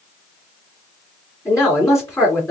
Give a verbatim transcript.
And now I must part with